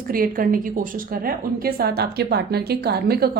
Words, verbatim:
create करने की कोशिश कर रहा है, उनके साथ आपके पार्टनर के कार्मिक